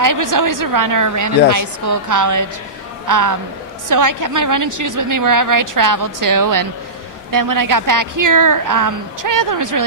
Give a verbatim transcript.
I was always a runner, ran in yes. high school, college. Um, so I kept my running shoes with me wherever I traveled to. And then when I got back here, um, triathlon was really